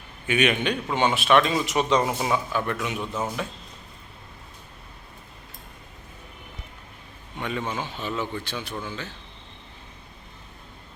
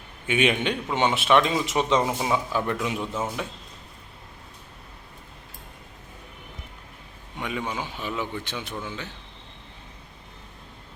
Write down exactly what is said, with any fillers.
ఇది అండి. ఇప్పుడు మనం స్టార్టింగ్లో చూద్దాం అనుకున్న ఆ బెడ్రూమ్ చూద్దామండి. మళ్ళీ మనం హాల్లోకి వచ్చాం చూడండి.